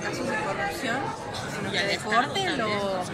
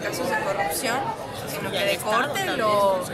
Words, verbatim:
casos de corrupción, sino que de corte lo